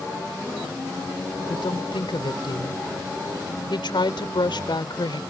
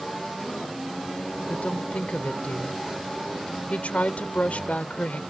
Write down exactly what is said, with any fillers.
But don't think of it, dear. He tried to brush back her